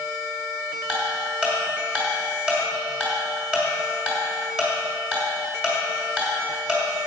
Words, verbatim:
(no speech)